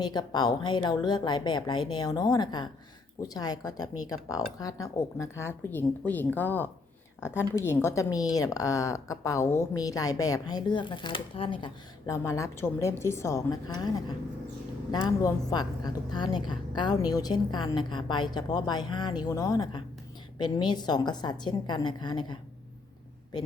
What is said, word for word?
มีกระเป๋าให้เราเลือกหลายแบบหลายแนวเนาะนะคะผู้ชายก็จะมีกระเป๋าคาดหน้าอกนะคะผู้หญิงผู้หญิงก็ท่านผู้หญิงก็จะมีแบบกระเป๋ามีหลายแบบให้เลือกนะคะทุกท่านเนี่ยค่ะเรามารับชมเล่มที่สองนะคะนะคะด้ามรวมฝักค่ะทุกท่านเนี่ยค่ะเก้านิ้วเช่นกันนะคะใบเฉพาะใบห้านิ้วเนาะนะคะเป็นมีดสองกษัตริย์เช่นกันนะคะนะคะ